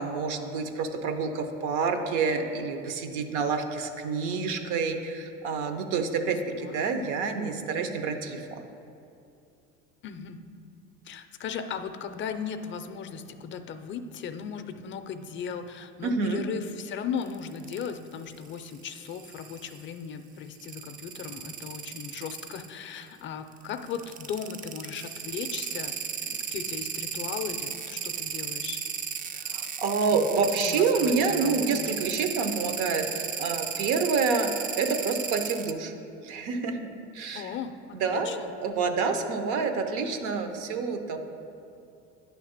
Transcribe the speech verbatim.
Может быть, просто прогулка в парке или посидеть на лавке с книжкой. А, ну, то есть, опять-таки, да, я не стараюсь не брать телефон. Мгм. Скажи, а вот когда нет возможности куда-то выйти, ну, может быть, много дел, но Мгм. перерыв всё равно нужно делать, потому что восемь часов рабочего времени провести за компьютером- это очень жёстко. А как вот дома ты можешь отвлечься? Какие у тя есть ритуалы или вот что ты делаешь? А, Чтобы вообще, у меня, настроиться на ну, отдых. несколько вещей прям помогает. А, первое- это просто пойти в душ. О, Да, отлично. вода смывает отлично всю там